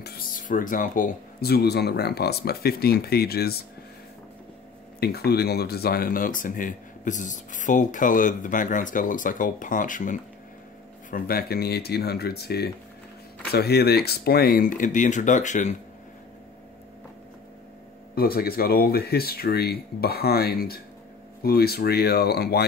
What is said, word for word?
for example, Zulus on the Ramparts, about fifteen pages, including all the designer notes in here. This is full color. The background scale looks like old parchment from back in the eighteen hundreds here. So here they explain in the introduction, it looks like it's got all the history behind Luis Riel and why